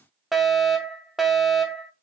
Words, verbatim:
(no speech)